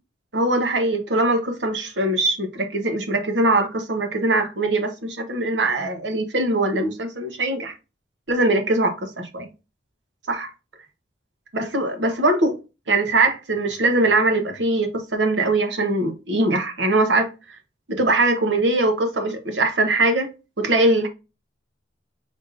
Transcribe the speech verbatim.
هو ده حقيقي، طالما القصة مش مش متركزين مش مركزين على القصة، مركزين على الكوميديا بس، مش هتم المع- الفيلم ولا المسلسل مش هينجح. لازم يركزوا على القصة شوية. صح. بس بس برضو يعني ساعات مش لازم العمل يبقى فيه قصة جامدة قوي عشان ينجح. يعني هو ساعات بتبقى حاجة كوميدية وقصة مش مش أحسن حاجة، وتلاقي